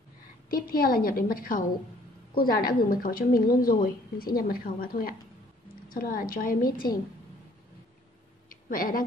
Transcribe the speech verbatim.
Tiếp theo là nhập đến mật khẩu. Cô giáo đã gửi mật khẩu cho mình luôn rồi, mình sẽ nhập mật khẩu vào thôi ạ. Sau đó là join meeting. Vậy là đăng